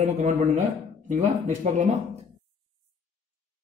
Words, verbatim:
Comment பண்ணுங்க. நீங்களா next பார்க்கலாமா?